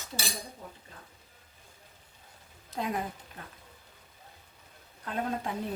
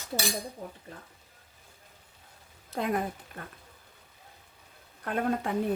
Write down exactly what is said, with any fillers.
வெந்ததை போட்டுக்கலாம். தேங்காய் ஊற்றிக்கலாம். கழுவின தண்ணி